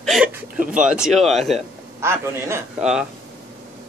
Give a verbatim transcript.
भयो भने आठ हुने हैन? अँ